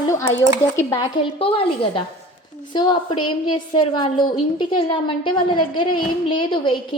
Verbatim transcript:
వాళ్ళు అయోధ్యకి బ్యాక్ వెళ్ళిపోవాలి కదా. సో అప్పుడు ఏం చేస్తారు వాళ్ళు, ఇంటికి వెళ్దామంటే వాళ్ళ దగ్గర ఏం లేదు వెహికల్.